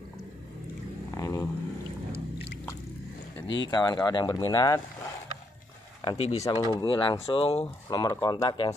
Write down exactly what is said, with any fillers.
Nah, ini. Jadi kawan-kawan yang berminat nanti bisa menghubungi langsung nomor kontak yang